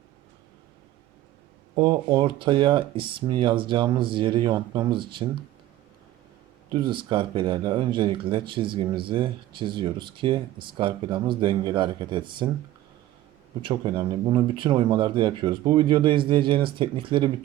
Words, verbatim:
O ortaya ismi yazacağımız yeri yontmamız için düz iskarpelerle öncelikle çizgimizi çiziyoruz ki iskarpelamız dengeli hareket etsin. Bu çok önemli. Bunu bütün oymalarda yapıyoruz. Bu videoda izleyeceğiniz teknikleri